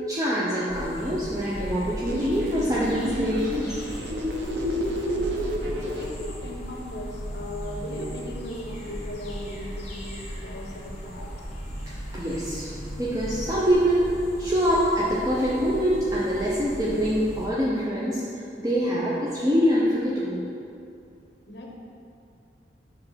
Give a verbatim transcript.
Chance and values random opportunity for sudden inspiration. Yes, because some people show up at the perfect moment and the lessons they bring or the influence they have is really unforgettable.